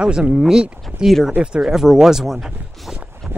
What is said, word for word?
I was a meat eater if there ever was one.